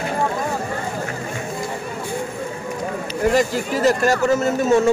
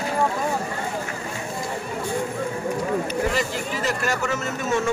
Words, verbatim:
चिट्ठी देखला पर मन